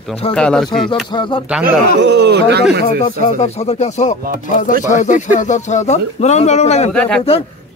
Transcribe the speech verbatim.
colour কি টাঙ্গাল ছয় হাজার ছয় হাজার ছয় হাজার কে আছে ছয় হাজার ছয় হাজার ছয় হাজার ছয় হাজার নরম নরম লাগে